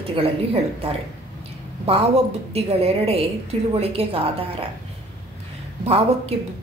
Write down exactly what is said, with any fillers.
ಕೃತಿಗಳಲ್ಲಿ ಹೇಳುತ್ತಾರೆ. ಭಾವಬುದ್ಧಿಗಳೆರಡೇ ತಿಳುವಳಿಕೆಗಾಧಾರ. ಭಾವಕ್ಕೆ